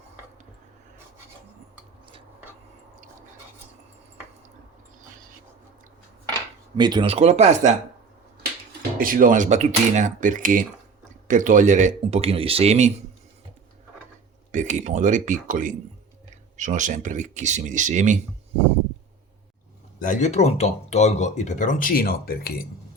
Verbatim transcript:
Metto uno scolapasta e ci do una sbattutina perché per togliere un pochino di semi, perché i pomodori piccoli sono sempre ricchissimi di semi. L'aglio è pronto, tolgo il peperoncino perché